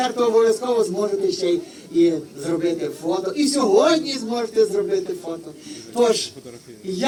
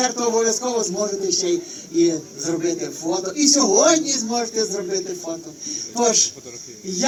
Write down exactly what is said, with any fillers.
то обов'язково зможете ще й і зробити фото. І сьогодні зможете зробити фото. Тож, я